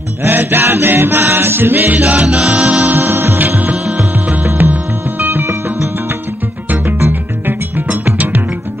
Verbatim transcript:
ẹ̀dá mi máa ṣì mí lọ́nà.